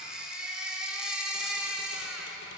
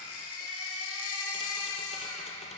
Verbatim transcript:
(no speech)